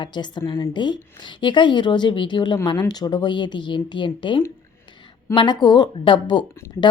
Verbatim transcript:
Start చేస్తున్నానండి. ఇక ఈరోజు వీడియోలో మనం చూడబోయేది ఏంటి అంటే, మనకు డబ్బు